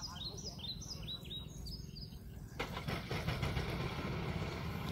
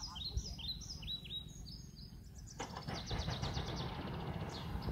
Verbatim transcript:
(no speech)